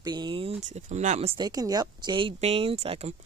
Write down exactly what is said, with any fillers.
beans, if I'm not mistaken. Yep, jade beans. I can